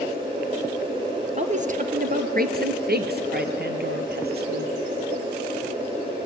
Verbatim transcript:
Always talking about grapes and figs, cried Pandora, jestingly.